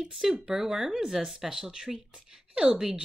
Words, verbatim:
Super Worm's a special treat. He'll be